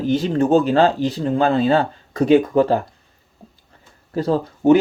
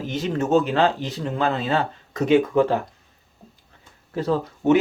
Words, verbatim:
이십육억이나 이십육만 원이나 그게 그거다. 그래서 우리